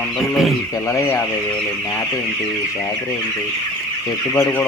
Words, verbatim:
వందల్లో ఈ పిల్లలే యాభై వేలు. మేత ఏంటి, సేకర ఏంటి, పెట్టుబడి కూడా